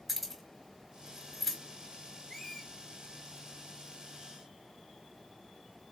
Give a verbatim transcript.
(no speech)